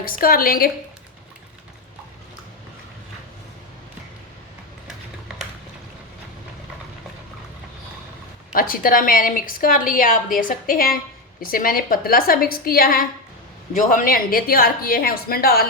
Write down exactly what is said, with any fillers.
Mix कर लेंगे। अच्छी तरह मैंने मिक्स कर लिया, आप देख सकते हैं। इसे मैंने पतला सा मिक्स किया है। जो हमने अंडे तैयार किए हैं उसमें डाल